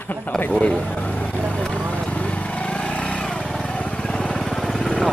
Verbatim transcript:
Oh iya.